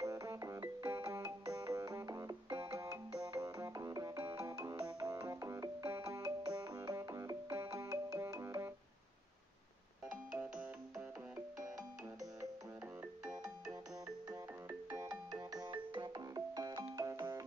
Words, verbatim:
(no speech)